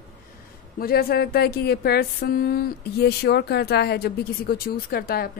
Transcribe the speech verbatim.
मुझे ऐसा लगता है कि ये पर्सन ये श्योर करता है जब भी किसी को चूज करता है अपने